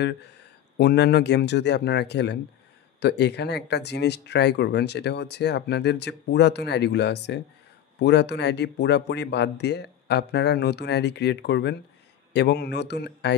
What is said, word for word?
অন্যান্য গেম যদি আপনারা খেলেন, তো এখানে একটা জিনিস ট্রাই করবেন, সেটা হচ্ছে আপনাদের যে পুরাতন আইডিগুলো আছে, পুরাতন আইডি পুরাপুরি বাদ দিয়ে আপনারা নতুন আইডি ক্রিয়েট করবেন এবং নতুন আইডি